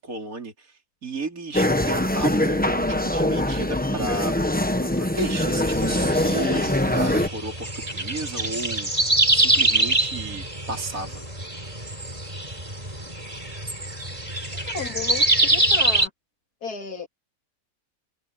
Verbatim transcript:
colônia e eles contratavam medida para proteger a coroa portuguesa ou simplesmente passava? Não, não tinha é,